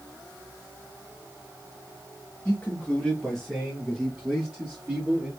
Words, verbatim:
He concluded by saying that he placed his feeble